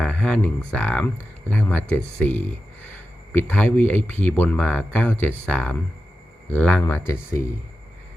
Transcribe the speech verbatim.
ห้าหนึ่งสามล่างมาเจ็ดสี่ปิดท้าย วี ไอ พี บนมาเก้าเจ็ดสามล่างมาเจ็ดสี่